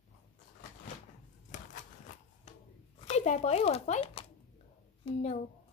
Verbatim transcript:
Hey, bad boy, you want to fight? No.